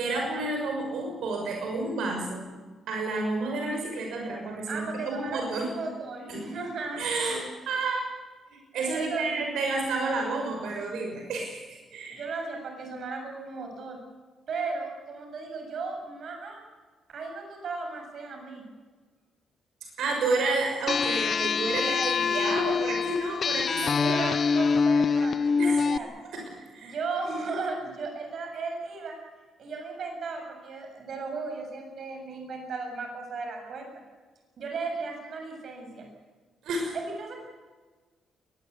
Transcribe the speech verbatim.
Era poner como un pote o un vaso a la goma de la bicicleta atrás para que se Ah, para monte que como un tomara como un motor. motor. Sí. Eso Eso diferente te gastaba la goma, pero dime. yo lo hacía para que sonara como un motor. Pero, como te digo, yo más, a mí me gustaba más ser a mí. Ah, tú eras la, ok, ok, tú eras la de guiado, por aquí no, por aquí sí. Pero no, pero mira, mira, yo, yo él, él iba y yo me inventaba, porque yo, de los juegos yo siempre me he inventado más cosas de la cuenta. Yo le, le hacía una licencia. ¿Es mi casa?